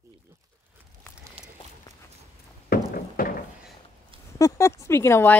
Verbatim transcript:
Speaking of wild.